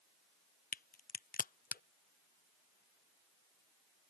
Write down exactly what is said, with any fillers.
(no speech)